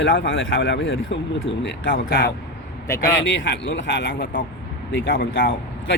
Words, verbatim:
เล่าให้ฟังแต่ขายไปแล้วไม่ใช่ที่มือถือเนี่ยเก้าพันเก้าแต่ก็อันนี้หัดลดราคาล้างสต็อกในเก้าพันเก้าก็